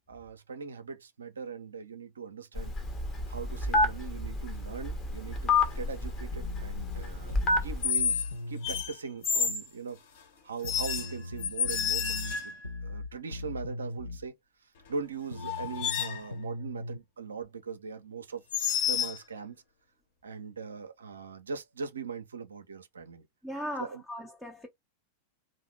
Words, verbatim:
Uh, spending habits matter, and uh, you need to understand how to save money. You need to learn. You need to get educated and uh, keep doing, keep practicing on you know how how you can save more and more money with uh, traditional method. I would say don't use any uh, modern method a lot because they are most of them are scams, and uh, uh, just just be mindful about your spending. Yeah, of So course, definitely.